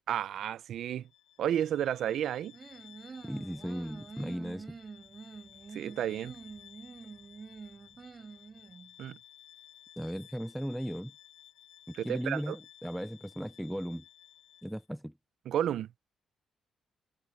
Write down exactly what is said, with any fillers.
Ah, sí. Oye, eso te la sabía ahí. Sí, sí, soy un máquina de eso. Sí, está bien. Mm, A ver, déjame pensar una yo. ¿En Te qué estoy película esperando. aparece el personaje Gollum? Esta es fácil. Gollum.